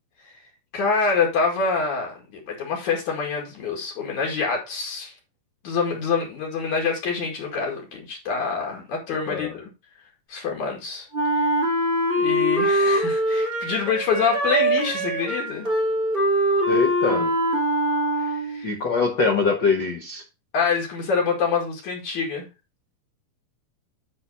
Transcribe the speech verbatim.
Cara, tava. Vai ter uma festa amanhã dos meus homenageados. Dos, hom- dos, hom- dos homenageados que a gente, no caso, que a gente tá na turma ali Ah, dos formandos. E pediram pra gente fazer uma playlist, você acredita? eita. E qual é o tema da playlist? Ah, eles começaram a botar umas músicas antigas.